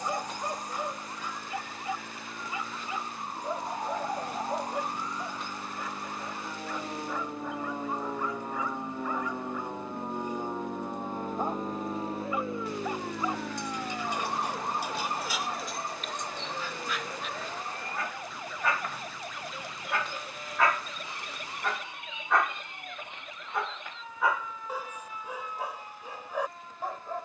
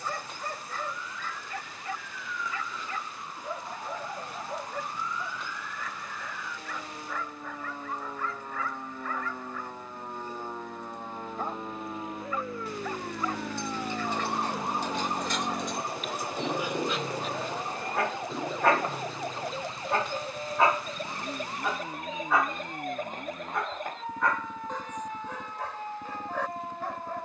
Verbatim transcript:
(no speech)